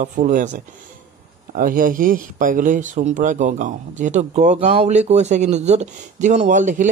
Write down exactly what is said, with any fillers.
ফুল হৈ আছে আৰু হি পাই গ'লে চুমপুৰা গড়গাঁও যিহেতু গড়গাঁও বুলি কৈছে কিন্তু য'ত যিখন ৱাল দেখিলে